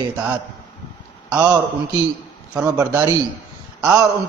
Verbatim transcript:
इताअत और उनकी फरमाबरदारी और